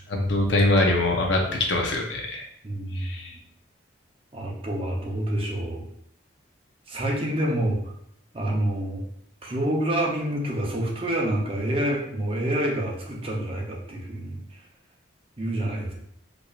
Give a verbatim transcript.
半導体周りも上がってきてますよね。うん、あとはどうでしょう。最近でもあのプログラミングとかソフトウェアなんか エーアイ もう エーアイ が作っちゃうんじゃないかっていうふうに言うじゃないですか。